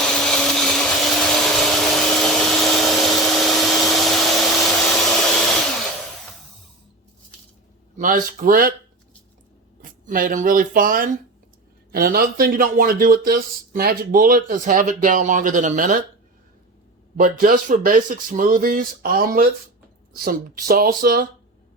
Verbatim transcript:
Nice grip. Made them really fine. And another thing you don't want to do with this Magic Bullet is have it down longer than a minute. But just for basic smoothies, omelets, some salsa,